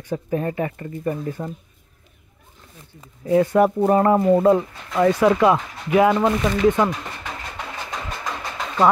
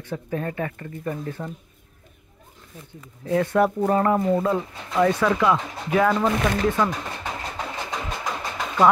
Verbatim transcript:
सकते हैं ट्रैक्टर की कंडीशन। ऐसा पुराना मॉडल आइसर का जैनवन कंडीशन